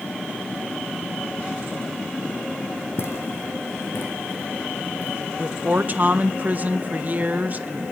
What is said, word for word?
With poor Tom in prison for years and